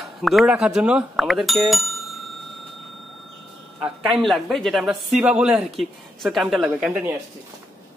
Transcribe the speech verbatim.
ধরে রাখার জন্য আমাদেরকে কাইম লাগবে, যেটা আমরা সিবা বলে আর কি। সো কাইমটা লাগবে, কাইমটা নিয়ে আসছি।